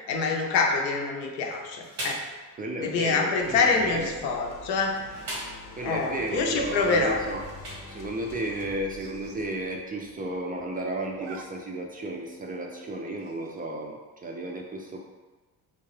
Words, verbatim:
è maleducato dire non mi piace. Eh. Devi apprezzare il mio sforzo. Eh. Oh, io ci proverò. Secondo te, secondo te è giusto andare avanti questa situazione, questa relazione? Io non lo so, cioè arrivati a questo